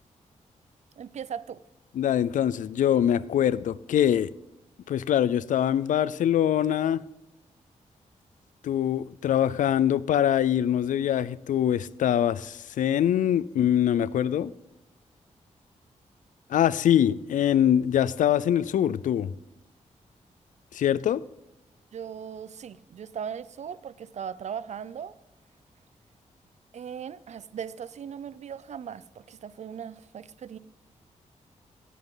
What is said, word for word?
Empieza tú. Dale, entonces yo me acuerdo que, pues claro, yo estaba en Barcelona, tú trabajando para irnos de viaje, tú estabas en, mm, no me acuerdo. Ah, sí, en, ya estabas en el sur, tú, ¿cierto? Yo sí, yo estaba en el sur porque estaba trabajando en... ah, De esto sí no me olvido jamás porque esta fue una experiencia